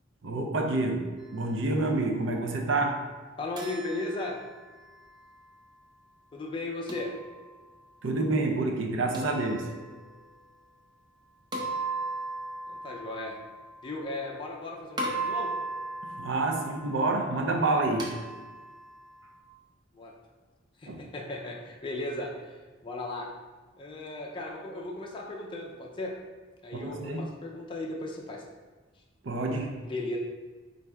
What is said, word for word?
Opa, Diego. Bom dia, meu amigo. Como é que você tá? Fala, meu amigo, beleza? Tudo bem e você? Tudo bem por aqui, graças a Deus. Então tá joia. Viu? É, bora, bora fazer um jogo de novo? Ah, sim, bora. Manda bala aí. Bora. Beleza, bora lá. Ah, cara, eu vou eu vou começar perguntando, pode ser? Aí eu Pode eu faço a ser? pergunta aí depois você faz. Pode. Beleza.